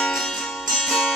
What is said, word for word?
(no speech)